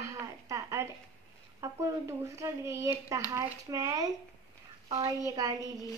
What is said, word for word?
अरे आपको दूसरा ये ताजमहल और ये गांधी जी।